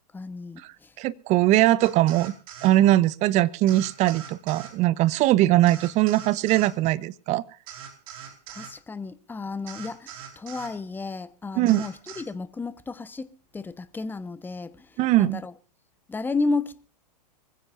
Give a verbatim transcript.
かに。結構ウェアとかも、あれなんですか？じゃあ気にしたりとか、なんか装備がないとそんな走れなくないですか？確かに。あ、あの、いや、とはいえ、あの、もううん、一人で黙々と走ってるだけなので、うん、なんだろう、誰にもき